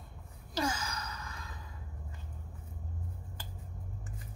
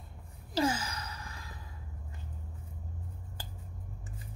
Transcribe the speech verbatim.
(no speech)